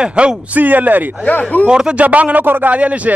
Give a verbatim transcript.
هو سي يلاري فورت جبان انا كورغادي لشي